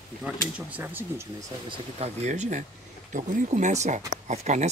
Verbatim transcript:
Então aqui a gente observa o seguinte, né? Essa, essa aqui tá verde, né? Então quando ele começa a ficar nessa